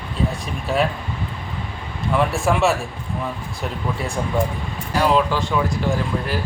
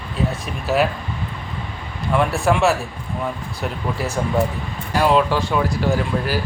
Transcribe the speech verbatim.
ഈ ആസിം ഖാൻ അവൻ്റെ സമ്പാദ്യം അവൻ സോറി കൂട്ടിയ സമ്പാദ്യം ഞാൻ ഓട്ടോറിക്ഷ ഓടിച്ചിട്ട് വരുമ്പോൾ